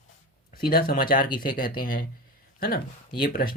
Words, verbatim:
सीधा समाचार किसे कहते हैं, है ना, ये प्रश्न